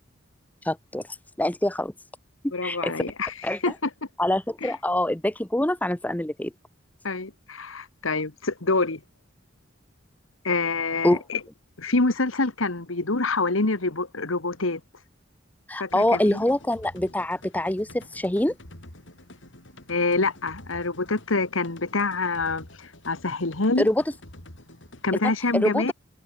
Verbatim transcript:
شطور. لا انت كده خلاص. برافو عليا. السؤال ده على فكره اه اداكي بونص عن السؤال اللي فات. أي. طيب دوري. آه في مسلسل كان بيدور حوالين الريبو- الروبوتات، فاكرة اه كان اللي هو كان بتاع بتاع يوسف شاهين. آه لا، الروبوتات كان بتاع، آه، هسهلها لك، الروبوت الس- كان بتاع استنى هشام الروبوت جمال.